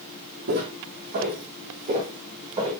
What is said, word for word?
(no speech)